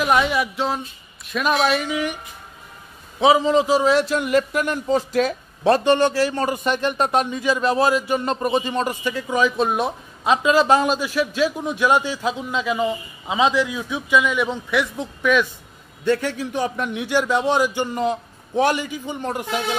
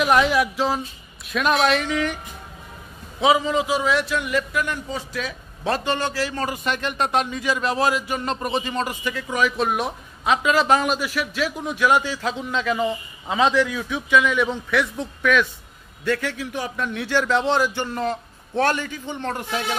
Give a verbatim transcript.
জেলায় একজন সেনাবাহিনী কর্মরত রয়েছেন লেফটেন্যান্ট পোস্টে। ভদ্রলোক এই মোটরসাইকেলটা তার নিজের ব্যবহারের জন্য প্রগতি মোটরস থেকে ক্রয় করলো। আপনারা বাংলাদেশের যে কোনো জেলাতেই থাকুন না কেন আমাদের ইউটিউব চ্যানেল এবং ফেসবুক পেজ দেখে কিন্তু আপনার নিজের ব্যবহারের জন্য কোয়ালিটিফুল মোটরসাইকেল